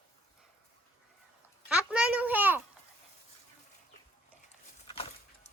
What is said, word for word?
હાથમાંનું હે